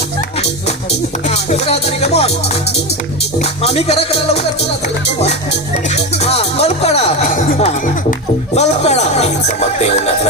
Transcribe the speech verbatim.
करा तरी कमॉन मामी करा करा लवकर चला हा बल्ब काढा बल्ब काढा